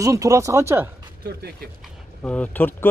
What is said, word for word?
Uzun turası kaça? dört iki. dört